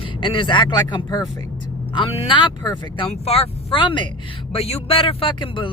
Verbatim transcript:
and just act like I'm perfect. I'm not perfect. I'm far from it. But you better fucking believe